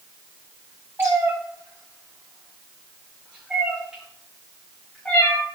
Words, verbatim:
(no speech)